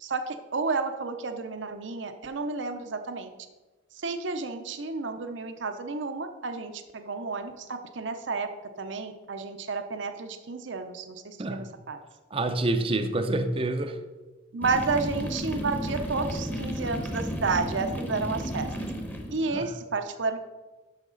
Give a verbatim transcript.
Só que ou ela falou que ia dormir na minha, eu não me lembro exatamente. Sei que a gente não dormiu em casa nenhuma, a gente pegou um ônibus. Ah, porque nessa época também, a gente era penetra de quinze anos, não sei se tu lembra essa parte. Ah, tive, tive, com certeza. Mas a gente invadia todos os quinze anos da cidade, essas eram as festas. E esse, particularmente,